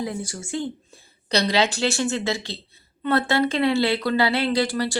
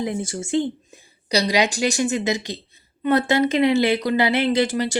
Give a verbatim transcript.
చూసి కంగ్రాచులేషన్స్ ఇద్దరికి, మొత్తానికి నేను లేకుండానే ఎంగేజ్మెంట్